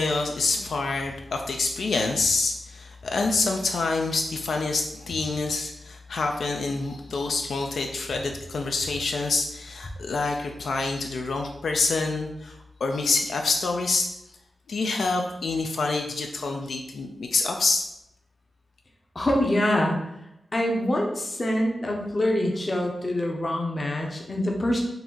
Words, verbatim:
chaos is part of the experience, and sometimes the funniest things happen in those multi-threaded conversations, like replying to the wrong person or mixing up stories. Do you have any funny digital dating mix-ups? Oh, yeah. I once sent a flirty joke to the wrong match, and the person